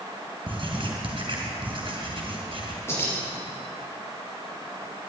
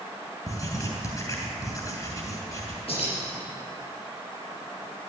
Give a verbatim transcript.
(no speech)